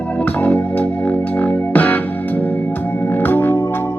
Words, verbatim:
(no speech)